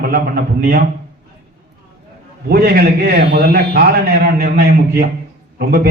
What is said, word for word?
எல்லாம் பண்ண புண்ணியம். பூஜைகளுக்கு முதல்ல கால நேரம் நிர்ணயம் முக்கியம். ரொம்ப